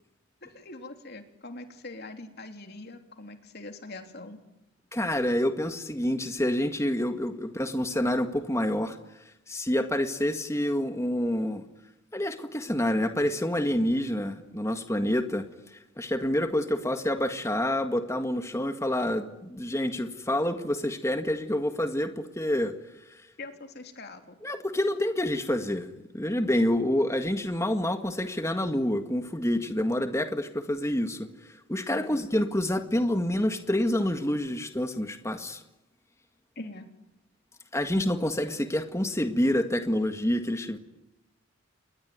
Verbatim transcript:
E você? Como é que você ari- agiria? Como é que seria a sua reação? Cara, eu penso o seguinte, se a gente, eu, eu, eu penso num cenário um pouco maior, se aparecesse um, um- aliás, qualquer cenário, né? Aparecer um alienígena no nosso planeta, acho que a primeira coisa que eu faço é abaixar, botar a mão no chão e falar, gente, fala o que vocês querem que a gente que eu vou fazer, porque Eu sou seu escravo. não, porque não tem o que a gente fazer. Veja bem, o, o- a gente mal mal consegue chegar na Lua com um foguete, demora décadas para fazer isso. Os caras conseguiram cruzar pelo menos três anos-luz de distância no espaço. É. A gente não consegue sequer conceber a tecnologia que eles